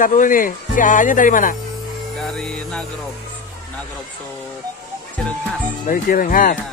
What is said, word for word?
Satu ini, si A-nya dari mana? Dari Nagrog, Nagrog so Cirenghas. Dari Cirenghas. Ya.